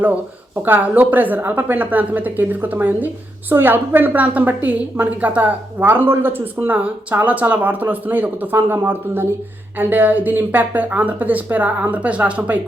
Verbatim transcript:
లో ఒక లో ప్రెజర్ అల్పపీడన ప్రాంతం అయితే కేంద్రీకృతమై ఉంది. సో ఈ అల్పపీడన ప్రాంతం బట్టి మనకి గత వారం రోజులుగా చూసుకున్న చాలా చాలా వార్తలు వస్తున్నాయి. ఇది ఒక తుఫాన్గా మారుతుందని, అండ్ దీని ఇంపాక్ట్ ఆంధ్రప్రదేశ్ పై ఆంధ్రప్రదేశ్ రాష్ట్రంపై